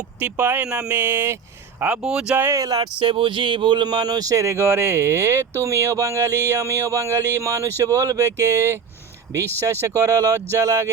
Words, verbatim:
মুক্তি পায় না মেয়ে, আবু জাহেল আসছে বুঝি ভুল মানুষের ঘরে। তুমিও বাঙালি আমিও বাঙালি, মানুষ বলবে কে? বিশ্বাস করা লজ্জা লাগে।